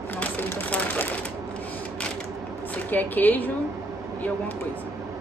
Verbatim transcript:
Não sei passar. Esse aqui é queijo e alguma coisa.